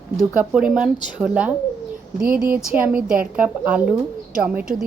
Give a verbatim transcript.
দু কাপ পরিমাণ ছোলা দিয়ে দিয়েছি আমি দেড় কাপ আলু, টমেটো